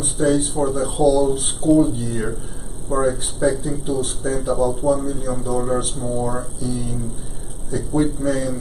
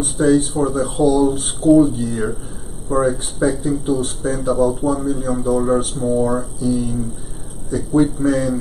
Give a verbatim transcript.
Stays for the whole school year. We're expecting to spend about one million dollars more in equipment,